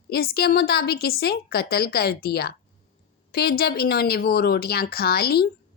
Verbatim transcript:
इसके मुताबिक इसे कत्ल कर दिया। फिर जब इन्होंने वो रोटियां खा लीं